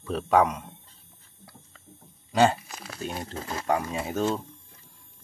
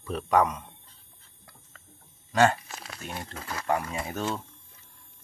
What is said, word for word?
double pump. Nah seperti ini double pumpnya itu